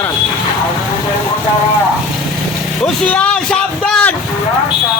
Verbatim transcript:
হুঁশিয়ার সাবধান।